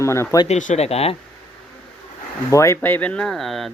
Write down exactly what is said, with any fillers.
মানে পঁয়ত্রিশশো টাকা। হ্যাঁ, ভয় পাইবেন না।